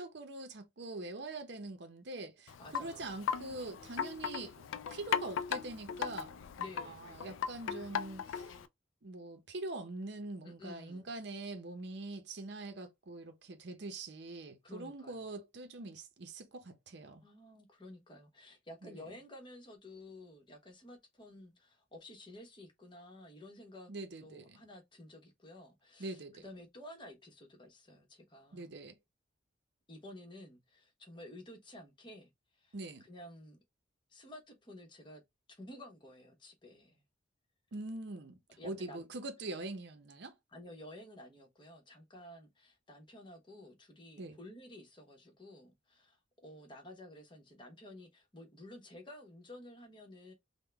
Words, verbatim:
적으로 자꾸 외워야 되는 건데 그러지 않고 당연히 필요가 없게 되니까 네. 약간 좀 뭐 필요 없는 뭔가 음음. 인간의 몸이 진화해 갖고 이렇게 되듯이 그런 그러니까요. 것도 좀 있 있을 것 같아요. 아 그러니까요. 약간 네. '여행 가면서도 약간 스마트폰 없이 지낼 수 있구나.' 이런 생각도 네네네. 하나 든 적이 있고요. 네네네. 그다음에 또 하나 에피소드가 있어요 제가. 네네. 이번에는 정말 의도치 않게 네. 그냥 스마트폰을 제가 두고 간 거예요 집에. 음. 약간 어디 뭐 남 그것도 여행이었나요? 아니요. 여행은 아니었고요. 잠깐 남편하고 둘이 네. 볼 일이 있어 가지고 어 나가자 그래서 인제 남편이 뭐 물론 제가 운전을 하면은